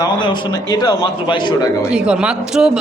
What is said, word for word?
আমাদের অপশন এটাও মাত্র বাইশশো টাকা ভাই। কি কর মাত্র